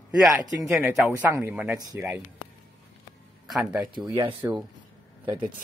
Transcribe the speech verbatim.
呀，今天的早上你们呢起来看的主耶稣的的。